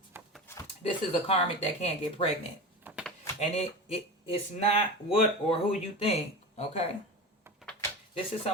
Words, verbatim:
This is a karmic that can't get pregnant. And it, it it's not what or who you think, okay? This is something